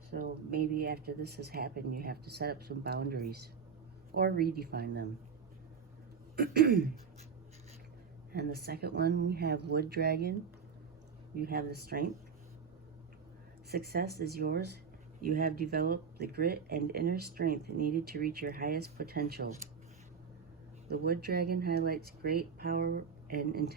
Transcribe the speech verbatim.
So maybe after this has happened, you have to set up some boundaries or redefine them. And the second one, we have Wood Dragon. You have the strength. Success is yours. You have developed the grit and inner strength needed to reach your highest potential. The Wood Dragon highlights great power and intelligence.